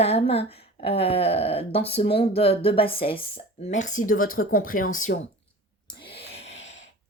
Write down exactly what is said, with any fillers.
femmes euh, dans ce monde de bassesse. Merci de votre compréhension.